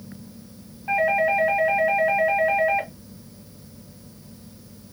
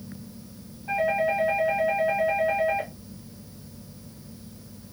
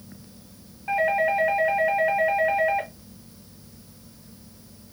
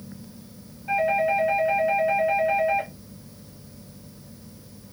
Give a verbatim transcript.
(no speech)